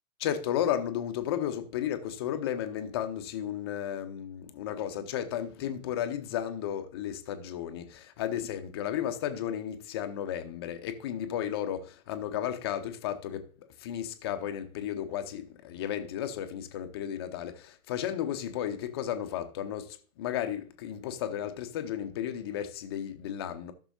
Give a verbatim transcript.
Certo, loro hanno dovuto proprio sopperire a questo problema inventandosi un, ehm, una cosa, cioè ta- temporalizzando le stagioni. Ad esempio, la prima stagione inizia a novembre e quindi poi loro hanno cavalcato il fatto che finisca poi nel periodo quasi, gli eventi della storia finiscano nel periodo di Natale. Facendo così poi che cosa hanno fatto? Hanno s- magari impostato le altre stagioni in periodi diversi dei- dell'anno.